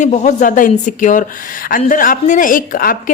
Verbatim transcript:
बहुत ज्यादा इनसिक्योर अंदर आपने ना एक आपके